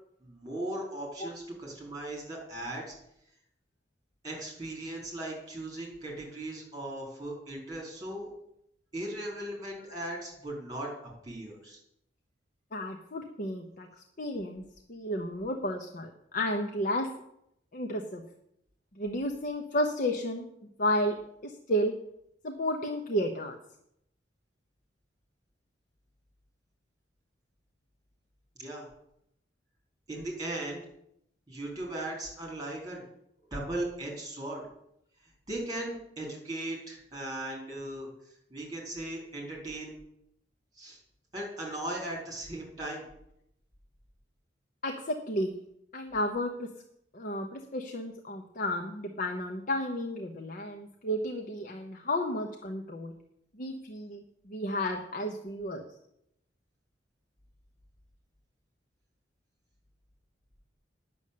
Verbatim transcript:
more options to customize the ads experience, like choosing categories of uh, interest so irrelevant ads would not appear. That would make the experience feel more personal and less intrusive, reducing frustration while still supporting creators. Yeah, in the end, YouTube ads are like a double edged sword. They can educate and uh, we can say entertain and annoy at the same time. Exactly, and our pres- uh, perceptions of them depend on timing, relevance, creativity, and how much control we feel we have as viewers.